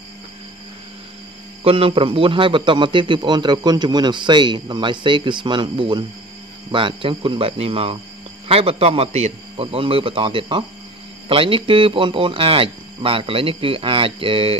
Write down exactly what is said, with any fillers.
គុណនឹងchínហើយបន្តមកទៀតគឺបងអូនត្រូវគុណជាមួយនឹង c តម្លៃ c គឺស្មើនឹងbốnបាទអញ្ចឹងគុណបែបនេះមកហើយបន្តមកទៀតបងប្អូនមើលបន្តទៀតអស់កន្លែងនេះគឺបងប្អូនអាចបាទកន្លែងនេះគឺអាច